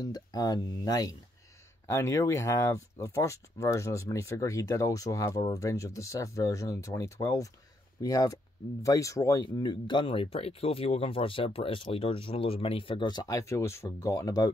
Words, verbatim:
nine. And here we have the first version of this minifigure. He did also have a Revenge of the Sith version in twenty twelve. We have Viceroy Nute Gunray. Pretty cool if you're looking for a separatist leader. Just one of those minifigures that I feel is forgotten about.